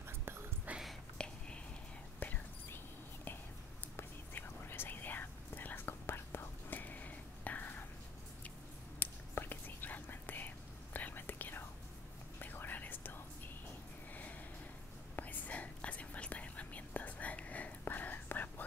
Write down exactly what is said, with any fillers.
todos. Eh, pero sí, eh, pues sí, se me ocurrió esa idea, se las comparto. Um, porque sí, realmente, realmente quiero mejorar esto y pues hacen falta herramientas para, para poder